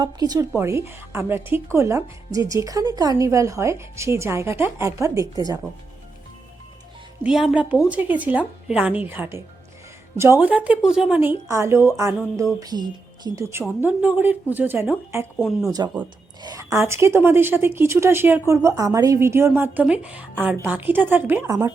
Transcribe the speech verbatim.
সব কিছুর পরে আমরা ঠিক করলাম যে যেখানে কার্নিভাল হয় সেই জায়গাটা একবার দেখতে যাব। দিয়ে আমরা পৌঁছে গেছিলাম রানীর ঘাটে। জগদ্ধাত্রী পুজো মানেই আলো, আনন্দ, ভিড়, কিন্তু চন্দননগরের পুজো যেন এক অন্য জগৎ। আজকে তোমাদের সাথে কিছুটা শেয়ার করব আমার এই ভিডিওর মাধ্যমে, আর বাকিটা থাকবে আমার